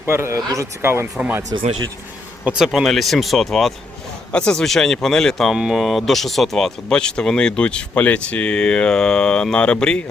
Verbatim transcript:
Тепер дуже цікава інформація. Значить, оце панелі сімсот ватт, а це звичайні панелі там до шістсот ватт. От бачите, вони йдуть в палеті на ребрі.